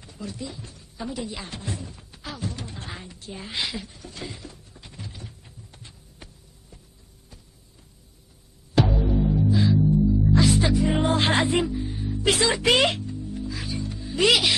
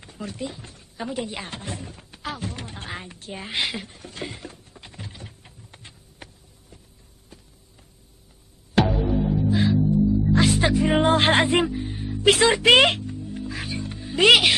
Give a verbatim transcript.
Murti, kamu janji apa sih? Ah, gue mau tahu aja. Astagfirullahaladzim. Bi Surti. Bi.